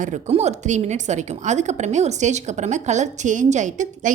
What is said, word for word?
இருக்கும் ஒரு three minutes வரைக்கும். அதுக்கப்புறமே ஒரு ஸ்டேஜுக்கு அப்புறமே கலர் சேஞ்ச் ஆகிட்டு